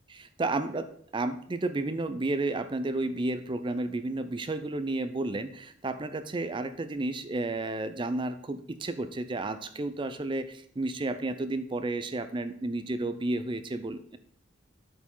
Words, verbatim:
তো আমরা আপনি তো বিভিন্ন বিয়ের আপনাদের ওই বিয়ের প্রোগ্রামের বিভিন্ন বিষয়গুলো নিয়ে বললেন। তো আপনার কাছে আরেকটা জিনিস অ্যা জানার খুব ইচ্ছে করছে যে আজকেও তো আসলে নিশ্চয়ই আপনি এতদিন পরে এসে আপনার নিজেরও বিয়ে হয়েছে বললেন।